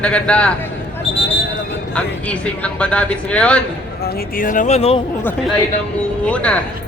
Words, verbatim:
Naganda. Ang isig ng Badabits ngayon. Nakangiti na naman, no? Tayo nang muna.